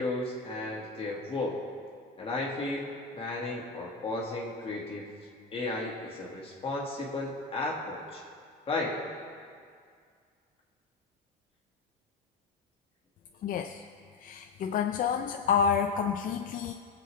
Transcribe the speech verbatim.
studios and their work. And I feel banning or pausing creative A I is a responsible approach, right? Yes, your concerns are completely